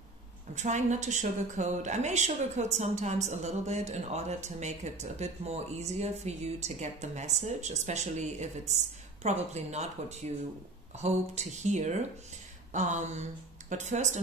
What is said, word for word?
I'm trying not to sugarcoat. I may sugarcoat sometimes a little bit in order to make it a bit more easier for you to get the message, especially if it's probably not what you hope to hear. Um, but first and